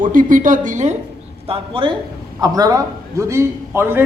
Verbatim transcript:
ওটিপিটা দিলে তারপরে আপনারা যদি অলরেডি